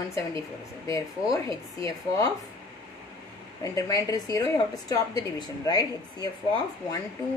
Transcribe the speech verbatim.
one seventy-four. Therefore, H C F of, when remainder is zero, you have to stop the division, right? H C F of one two